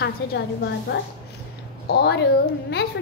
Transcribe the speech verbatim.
हाथ से जा रही हूँ बार बार। और मैं